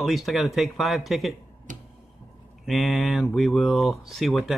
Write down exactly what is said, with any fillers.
At least I got to take five ticket, and we will see what that